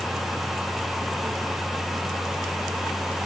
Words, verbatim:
(no speech)